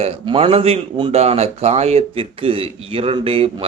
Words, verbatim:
மனதில் உண்டான காயத்திற்கு இரண்டே